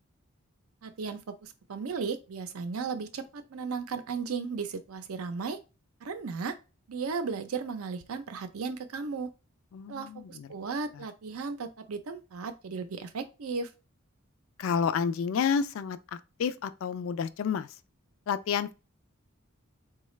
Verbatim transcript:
Latihan fokus ke pemilik biasanya lebih cepat menenangkan anjing di situasi ramai karena dia belajar mengalihkan perhatian ke kamu. Setelah Oh, fokus bener kuat, juga. latihan tetap di tempat jadi lebih efektif. Kalau anjingnya sangat aktif atau mudah cemas, latihan